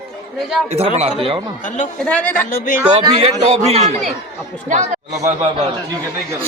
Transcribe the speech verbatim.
इधर बनाते जाओ ना, इधर इधर टॉफी है टॉफी। बस बस बस ठीक है, नहीं करो